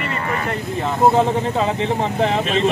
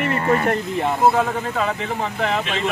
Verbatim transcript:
ਵੀ ਕੋਈ ਚਾਹੀਦੀ ਯਾਰ ਉਹ ਗੱਲ ਕਰਨੇ ਤੁਹਾਡਾ ਦਿਲ ਮੰਨਦਾ ਆ